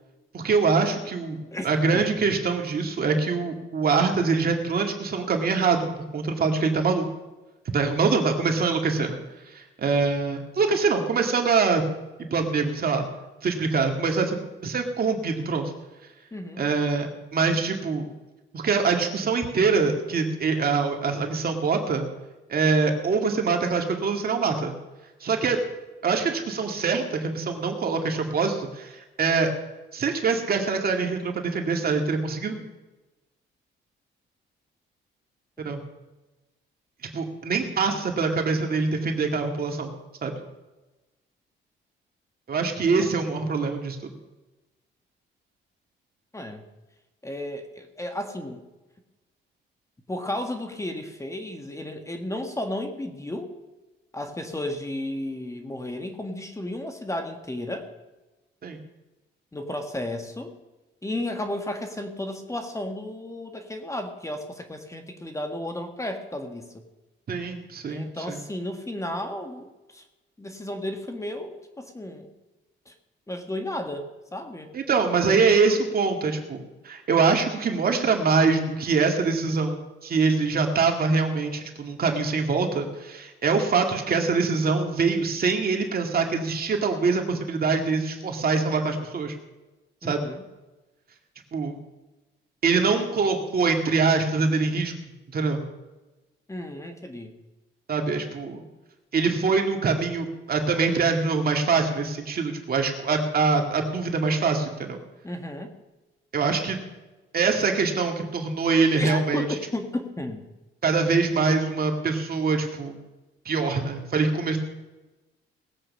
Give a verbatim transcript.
Porque eu acho que o- a grande questão disso é que o, o Arthas ele já entrou na discussão no caminho errado, por conta do fato de que ele tá maluco. Tá, maluco não, tá começando a enlouquecer. É, enlouquecer não, começando a ir pro lado negro, sei lá, não sei explicar, começando a ser, ser corrompido, pronto. Uhum. É, mas, tipo, porque a, a discussão inteira que a, a, a missão bota é ou você mata aquelas pessoas ou você não mata. Só que eu acho que a discussão certa, que a missão não coloca esse propósito, é se ele tivesse gastado aquela energia pra defender a cidade, ele teria conseguido? Entendeu? Tipo, nem passa pela cabeça dele defender aquela população, sabe? Eu acho que esse é o maior problema disso tudo. É, é, é, assim, por causa do que ele fez, ele, ele não só não impediu as pessoas de morrerem, como destruiu uma cidade inteira Sim. no processo e acabou enfraquecendo toda a situação do, daquele lado, que é as consequências que a gente tem que lidar no World of Warcraft por causa disso. Sim, sim. Então, sim. assim, no final, a decisão dele foi meio, tipo assim, não ajudou em nada, sabe? Então, mas aí é esse o ponto, é tipo, eu acho que o que mostra mais do que essa decisão, que ele já estava realmente, tipo, num caminho sem volta, é o fato de que essa decisão veio sem ele pensar que existia talvez a possibilidade dele se esforçar e salvar aquelas pessoas, sabe? Uhum. Tipo, ele não colocou, entre aspas, a dele em risco, entendeu? Hum, entendi. Sabe, é, tipo, ele foi no caminho, também, entre aspas, mais fácil nesse sentido, tipo, a, a, a dúvida mais fácil, entendeu? Uhum. Eu acho que essa é a questão que tornou ele realmente, tipo, cada vez mais uma pessoa, tipo, pior, né? Falei que começou.